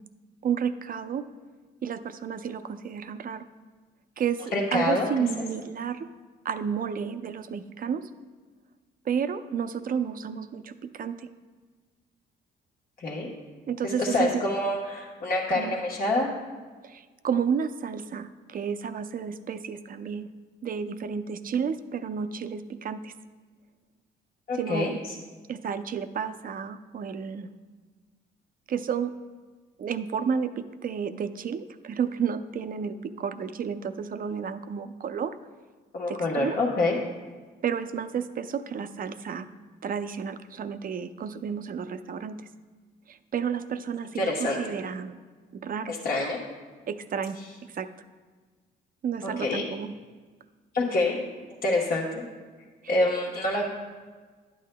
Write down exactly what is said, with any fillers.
un recado y las personas sí lo consideran raro, que es algo ¿Recado? ¿Qué es eso? similar al mole de los mexicanos, pero nosotros no usamos mucho picante. Okey. Es o Entonces sea, es es como una carne mechada. como una salsa que es a base de especies también, de diferentes chiles, pero no chiles picantes, sino Okey. está el chile pasa o el que son en forma de pic de de chile, pero que no tienen el picor del chile, entonces solo le dan como color, Como color, textura, okey. pero es más espeso que la salsa tradicional que usualmente consumimos en los restaurantes. Pero las personas sí lo Interesante. consideran raro, Extraño. extraño, exacto. No es algo tan Okey. común. Okey, interesante. Em, no la